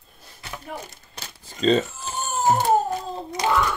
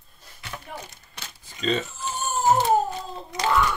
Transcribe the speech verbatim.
No. Skip.